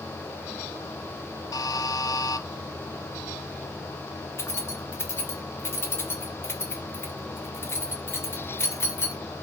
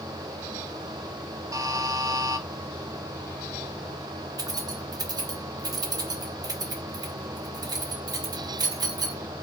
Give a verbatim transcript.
(no speech)